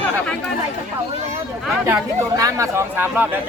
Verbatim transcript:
จากที่จมน้ำมาสองสามรอบแล้ว